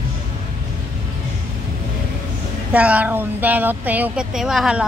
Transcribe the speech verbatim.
Te agarro un dedo, te digo que te vas a la